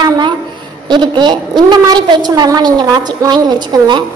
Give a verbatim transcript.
இருக்கு. இந்த மாதிரி பேச்சு மூலமா நீங்க வாங்கி வச்சுக்கோங்க.